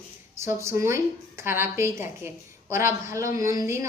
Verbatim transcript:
সব সময় খারাপেই থাকে। ওরা ভালো মন দিন